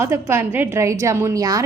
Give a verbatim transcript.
ಯಾವುದಪ್ಪ ಅಂದರೆ ಡ್ರೈ ಜಾಮೂನ್. ಯಾರು